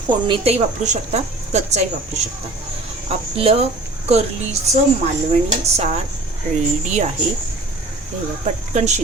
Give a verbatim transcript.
फोडणीतही वापरू शकता, कच्चाही वापरू शकता. आपलं कर्लीचं मालवणी सार रेडी आहे. पटकन